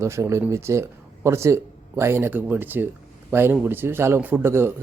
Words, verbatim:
ദോഷങ്ങൾ ഒരുമിച്ച് കുറച്ച് വൈനൊക്കെ പിടിച്ച് വൈനും കുടിച്ച് ശകലം ഫുഡൊക്കെ